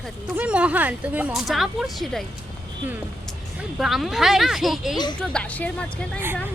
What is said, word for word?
তুমি মহান, তুমি মহান, যা পড়ছি সেটাই। হুম, ব্রাহ্মণ না, এই দুটো দাসের মাঝখানে